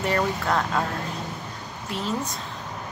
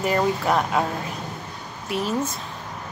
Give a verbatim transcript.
There we've got our beans.